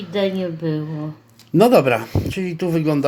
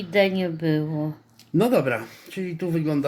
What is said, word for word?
Nigdy nie było. No dobra, czyli tu wygląda